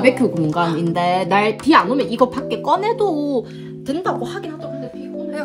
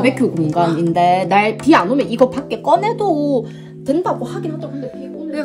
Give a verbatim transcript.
바베큐 공간인데 날 비 안 오면 이거 밖에 꺼내도 된다고 하긴 하죠. 근데 비 오면